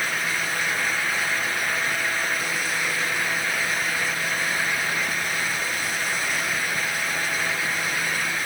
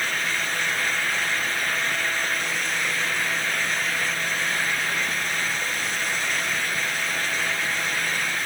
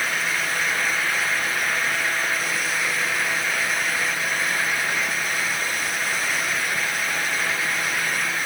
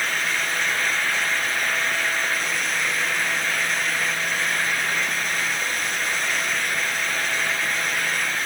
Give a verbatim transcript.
(no speech)